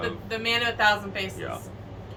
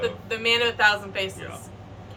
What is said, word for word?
The, the Man of a Thousand Faces. Yeah.